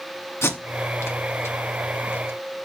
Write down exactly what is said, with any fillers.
(no speech)